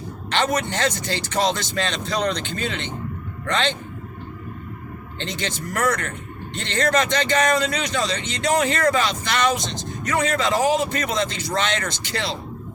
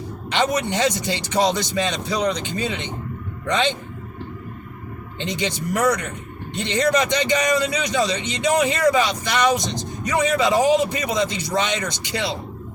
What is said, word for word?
I wouldn't hesitate to call this man a pillar of the community, right? And he gets murdered. You hear about that guy on the news? No, you don't hear about thousands. You don't hear about all the people that these rioters kill.